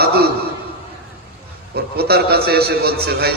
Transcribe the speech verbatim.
দাদু ওর পোতার কাছে এসে বলছে, ভাই